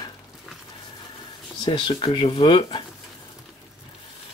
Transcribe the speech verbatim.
C'est ce que je veux.